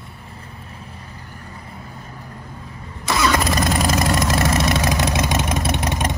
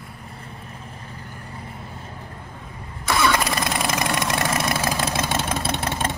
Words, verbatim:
(no speech)